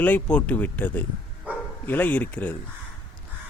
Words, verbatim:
இலை போட்டு விட்டது. இலை இருக்கிறது.